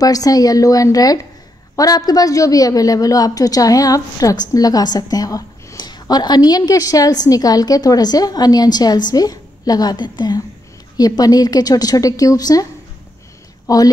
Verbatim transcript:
Purse हैं yellow and red, और आपके पास जो भी अवेलेबल हो, आप जो चाहें आप रख लगा सकते हैं। और और अनियन के शेल्स निकाल के थोड़े से अनियन शेल्स भी लगा देते हैं। ये पनीर के छोटे छोटे क्यूब्स हैं। ऑलिव